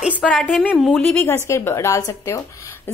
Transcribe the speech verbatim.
इस पराठे में मूली भी घस के डाल सकते हो।